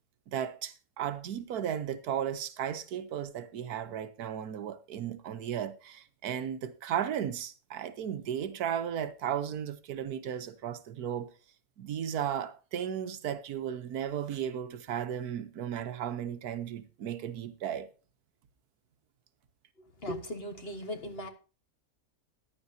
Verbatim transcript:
that are deeper than the tallest skyscrapers that we have right now on the wo- in on the earth. And the currents, I think they travel at thousands of kilometers across the globe. These are things that you will never be able to fathom, no matter how many times you make a deep dive. Absolutely. Even imagine